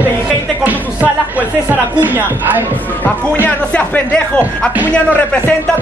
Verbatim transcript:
Te dije y te corto tus alas, pues César Acuña. Ay. Acuña, no seas pendejo. Acuña no representa